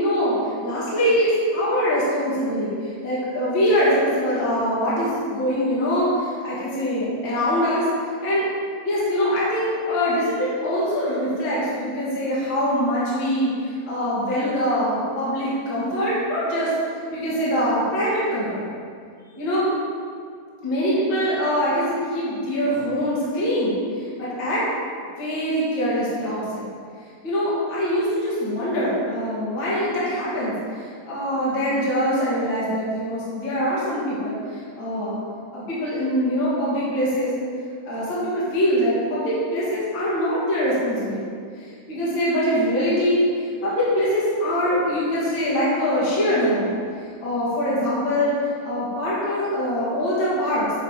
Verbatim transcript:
No, lastly it's our responsibility. Like uh, we are responsible uh, what is going, you know, I can say around us. And yes, you know, I think uh, discipline also reflects, you can say, how much we uh, value the public comfort, not just, you can say, the private comfort. You know, many people uh, I can say keep their homes clean but act very carelessly outside. You know, I used to just wonder uh, why that happens. Uh, then just I realized that, you know, there are some people, uh, uh, people in, you know, public places, uh, some people feel that public places are not their responsibility, you can say, but in reality public places are, you can say, like a shared home. Uh, for example, uh, park, uh, all the parks